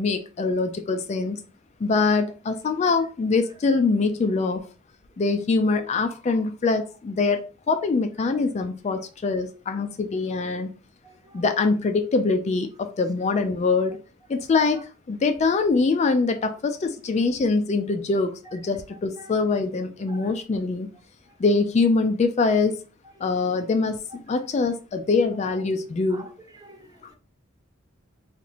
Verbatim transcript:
make a logical sense, but uh, somehow they still make you laugh. Their humor often reflects their coping mechanism for stress, anxiety, and the unpredictability of the modern world. It's like they turn even the toughest situations into jokes just to survive them emotionally. Their human defies uh, them as much as their values do.